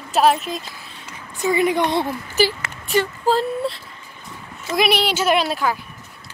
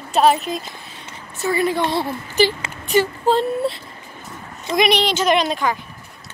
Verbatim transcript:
dodgy. So we're gonna go home. Three, two, one. We're gonna eat each other in the car.